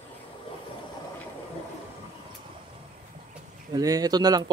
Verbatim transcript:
Bale, ito na lang po.